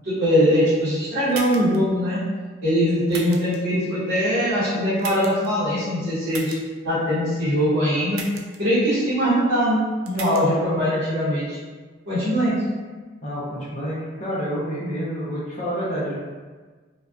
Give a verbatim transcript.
É, tipo assim, estragando o jogo, né? Ele teve um tempo que ele foi até, acho que declarado a falência. Não sei se ele está tendo esse jogo ainda. Creio que sim, mas não tá no auge como era antigamente. Point Blank. Ah, o Point Blank, cara, eu vi mesmo, eu vou te falar a verdade.